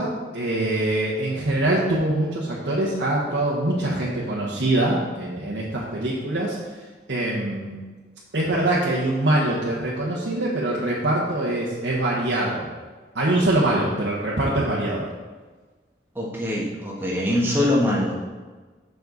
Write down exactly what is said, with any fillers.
Eh, en general tuvo muchos actores, ha actuado mucha gente conocida en, en estas películas. Eh, es verdad que hay un malo que es reconocible, pero el reparto es, es variado. Hay un solo malo, pero el reparto es variado. Ok, ok, hay un solo malo.